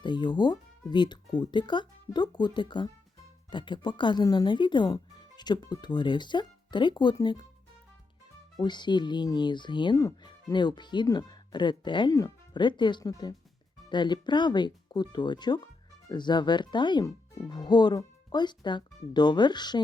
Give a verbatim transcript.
його від кутика до кутика, так як показано на відео, щоб утворився трикутник. Усі лінії згину необхідно ретельно притиснути. Далі правий куточок завертаємо вгору, ось так, до вершини.